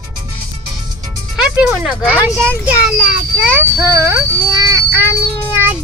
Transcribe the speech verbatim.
Happy हो ना ग. अंदर गेला तर आम्ही आज